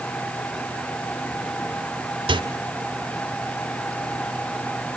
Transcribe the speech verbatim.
(no speech)